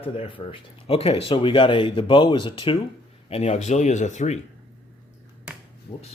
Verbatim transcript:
to there first. Okay, so we got a, the bow is a two, and the auxilia is a three. Whoops.